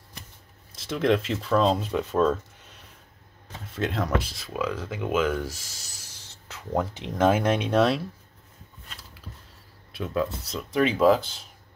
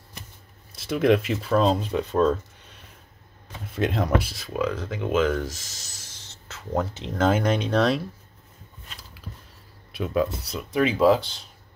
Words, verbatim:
Still get a few chromes, but for, I forget how much this was. I think it was twenty-nine ninety-nine. So about so thirty bucks.